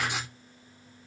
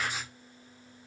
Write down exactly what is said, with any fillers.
(no speech)